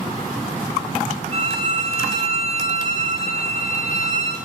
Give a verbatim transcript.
(no speech)